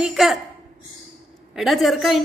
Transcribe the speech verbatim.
എടാ ചെറുക്ക